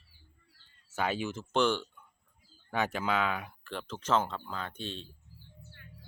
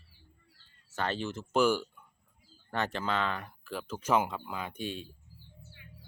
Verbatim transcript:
สายยูทูบเบอร์น่าจะมาเกือบทุกช่องครับมาที่